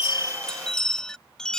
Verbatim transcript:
(no speech)